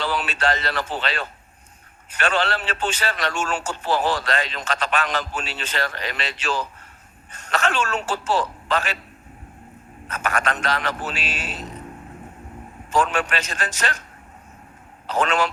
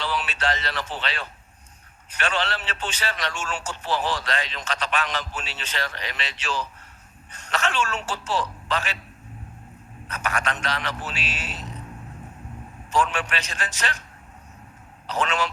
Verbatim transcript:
Dalawang medalya na po kayo. Pero alam niyo po, sir, nalulungkot po ako dahil yung katapangan po ninyo, sir, eh medyo nakalulungkot po. Bakit? Napakatanda na po ni former President, sir. Ako naman